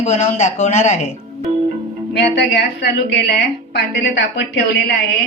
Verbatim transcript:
बनवून दाखवणार आहे। मी आता गॅस चालू केलाय, पातेलं तापत ठेवलेलं आहे।